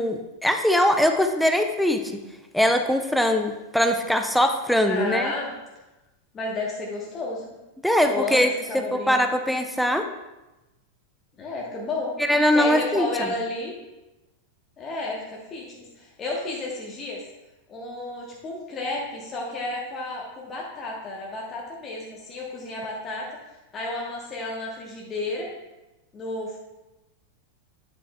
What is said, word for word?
Assim, eu, eu considerei fit. Ela com frango, pra não ficar só frango, né? Ah, mas deve ser gostoso. Deve, Ou porque esse se você for parar sabor. pra pensar, É, fica bom. querendo ou Porque não, é aí você come ela fit. ali. É, fica fitness. Eu fiz esses dias um tipo um crepe, só que era com, a- com batata, era batata mesmo, assim, eu cozinhei a batata, aí eu amassei ela na frigideira, no